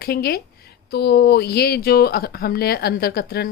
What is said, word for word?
रखेंगे तो ये जो हमने अंदर कतरन